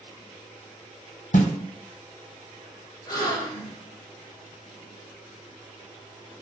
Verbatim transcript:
(no speech)